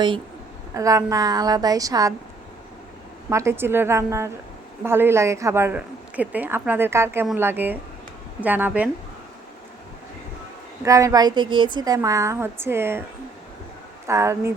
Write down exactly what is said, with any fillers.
ওই রান্না আলাদাই স্বাদ, মাটির চুলার রান্নার ভালোই লাগে খাবার খেতে। আপনাদের কার কেমন লাগে জানাবেন। গ্রামের বাড়িতে গিয়েছি, তাই মা হচ্ছে তার নিজ